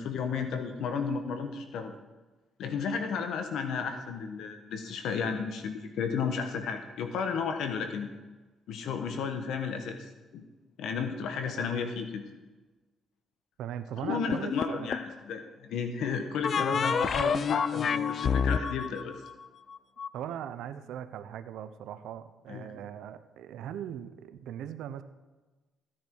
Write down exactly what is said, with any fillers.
يوميا طب اتمرنت ما اتمرنتش تاخده. لكن في حاجات على ما اسمع انها احسن لل- للاستشفاء، يعني مش مش الكرياتين هو مش احسن حاجه، يقال ان هو حلو لكن مش هو مش هو الفهم الاساس. يعني ده ممكن تبقى حاجه ثانويه فيه كده. تمام. طب انا المهم انك كويس. تتمرن يعني صدقني يعني كل الكلام ده هو اه احسن بس الفكره واحد يبدا بس. طب انا انا عايز اسالك على حاجه بقى بصراحه، آه، هل بالنسبه